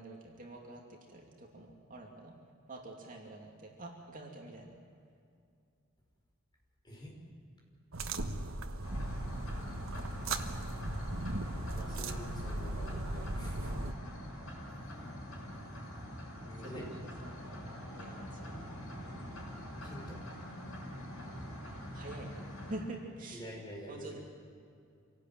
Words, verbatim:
でも電話かかってきたりとかもあるのかな、まあ、あとチャイムが鳴ってあ行かなきゃみたいな。えいやいやいやもうちょっと